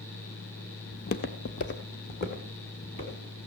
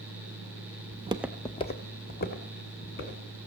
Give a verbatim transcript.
(no speech)